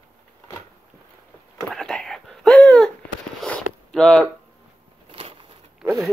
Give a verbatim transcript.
What the heck? Uh, what the heck?